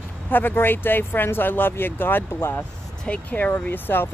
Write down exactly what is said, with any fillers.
Have a great day, friends. I love you. God bless. Take care of yourself.